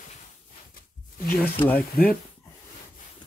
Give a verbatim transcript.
Just like that.